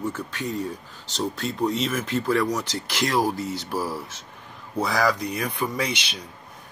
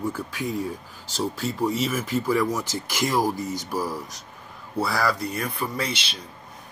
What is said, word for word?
Wikipedia, so people, even people that want to kill these bugs, will have the information